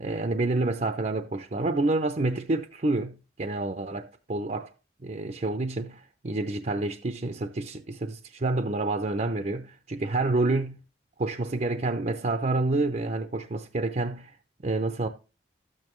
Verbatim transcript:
E, hani belirli mesafelerde koşular var. Bunların aslında metrikleri tutuluyor. Genel olarak futbol artık e, şey olduğu için, iyice dijitalleştiği için istatistik, istatistikçiler de bunlara bazen önem veriyor. Çünkü her rolün koşması gereken mesafe aralığı ve hani koşması gereken e, nasıl